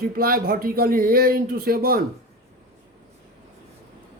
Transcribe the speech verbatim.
multiply vertically a into seven.